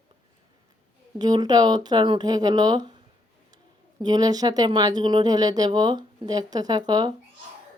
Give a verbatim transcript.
ঝোলটা ওত্রান উঠে গেল। ঝোলের সাথে মাছগুলো ঢেলে দেব, দেখতে থাকো।